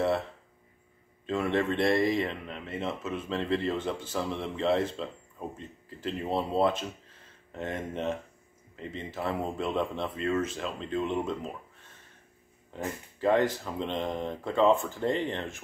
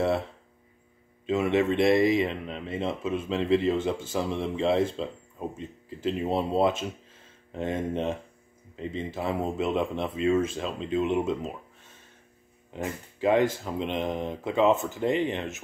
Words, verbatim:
uh, doing it every day, and I may not put as many videos up as some of them guys, but I hope you continue on watching, and uh, maybe in time we'll build up enough viewers to help me do a little bit more. Alright guys, I'm going to click off for today, and I just